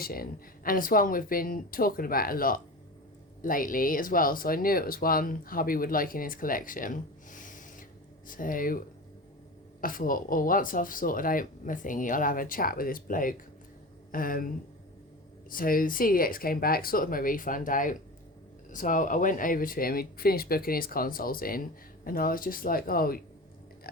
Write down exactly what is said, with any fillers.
And it's one we've been talking about a lot lately as well, so I knew it was one hubby would like in his collection. So I thought, well, once I've sorted out my thingy, I'll have a chat with this bloke. Um, so the C D X came back, sorted my refund out. So I went over to him, he finished booking his consoles in, and I was just like, oh,